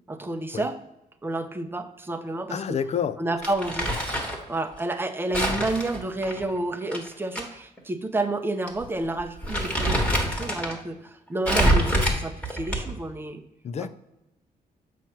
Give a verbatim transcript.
Entre autres et Ouais. sœurs, on l'inclut pas, tout simplement parce Ah qu'on d'accord! n'a pas envie. Voilà, elle a elle elle a une manière de réagir aux ré aux situations qui est totalement énervante et elle rajoute plus de problèmes qu'autre chose alors que normalement elle devrait simplifier les choses, on est voilà. D'ac